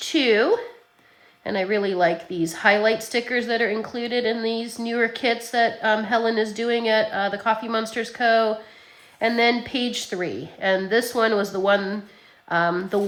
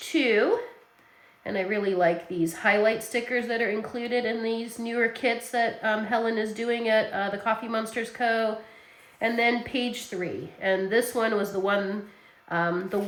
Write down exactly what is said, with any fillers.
two. And I really like these highlight stickers that are included in these newer kits that um, Helen is doing at uh, the Coffee Monsters Co. And then page three. And this one was the one, um, the